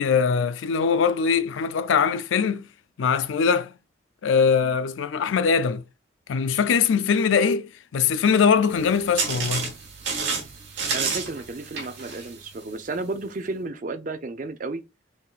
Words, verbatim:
آه، في اللي هو برضو ايه، محمد فؤاد كان عامل فيلم مع اسمه ايه ده، آه اسمه احمد أحمد ادم. كان مش فاكر اسم الفيلم ده ايه، بس الفيلم ده برضو كان جامد فشخ والله. انا فاكر ان كان ليه فيلم مع احمد ادم بس مش فاكره. بس انا برضو في فيلم الفؤاد بقى كان جامد قوي،